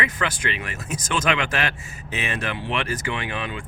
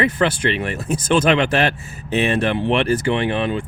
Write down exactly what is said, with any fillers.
very frustrating lately. So we'll talk about that and um, what is going on with